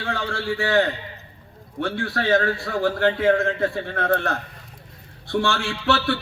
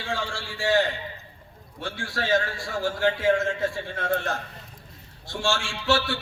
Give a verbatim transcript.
ಅವರಲ್ಲಿದೆ. ಒಂದ್ ದಿವಸ ಎರಡು ದಿವಸ ಒಂದ್ ಗಂಟೆ ಎರಡು ಗಂಟೆ ಸೆಮಿನಾರ್ ಅಲ್ಲ, ಸುಮಾರು ಇಪ್ಪತ್ತು